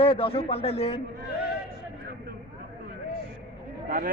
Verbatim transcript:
দর্শক পাল্টাইলেন।